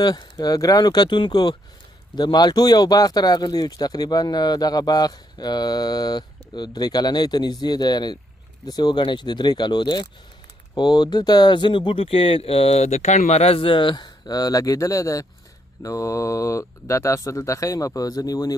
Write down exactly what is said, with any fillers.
ګرانو کتونکو د مالټو یو باغ ته راغلی یو چې تقریبا دغه باغ درې کلنۍ ته نږدې دی، یعنې داسې وګڼئ چې د درې کالو دی، خو دلته ځینو بوټو کې د کڼ مرض لګېدلی دی. نو دا تاسو ته دلته ښیم په ځینې ونې